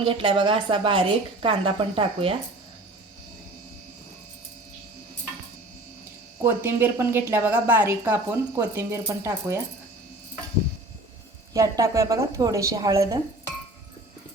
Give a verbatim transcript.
घेतलाय बघा असा बारीक कांदा पण टाकूया, कोथिंबीर पण घेतल्या बघा बारीक कापून, कोथिंबीर पण टाकूया। यात टाकूया बघा थोडीशी हळद,